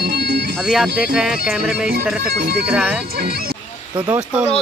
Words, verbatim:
अभी आप देख रहे हैं कैमरे में इस तरह से कुछ दिख रहा है। तो दोस्तों